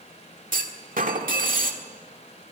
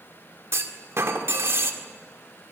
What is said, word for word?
(no speech)